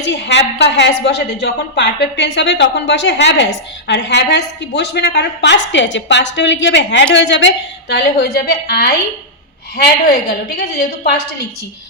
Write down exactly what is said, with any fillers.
যে হ্যাভ বা হ্যাজ বসাতে যখন পারফেক্ট টেন্স হবে তখন বসে have has, R have has কি বসবে না, কারণ পাস্টে আছে। পাস্টে হলে কি হবে, হ্যাড হয়ে যাবে, তাহলে হয়ে যাবে আই হ্যাড হয়ে গেল, ঠিক আছে, যেহেতু পাস্টে লিখছি।